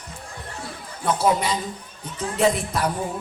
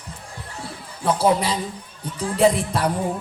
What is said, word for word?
No comment, itu dari tamu.